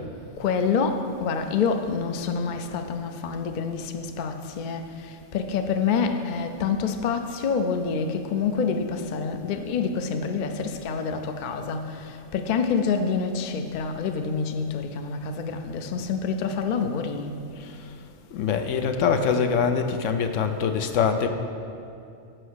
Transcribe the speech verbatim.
Quello, guarda, io non sono mai stata una fan di grandissimi spazi, eh, perché per me eh, tanto spazio vuol dire che comunque devi passare, de- io dico sempre, devi essere schiava della tua casa, perché anche il giardino eccetera, io vedo i miei genitori che hanno una casa grande, sono sempre dietro a fare lavori. Beh, in realtà la casa grande ti cambia tanto d'estate.